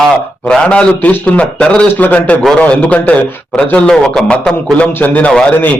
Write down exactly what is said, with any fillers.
ఆ ప్రాణాలు తీస్తున్న టెర్రరిస్టుల కంటే ఘోరం. ఎందుకంటే ప్రజల్లో ఒక మతం కులం చెందిన వారిని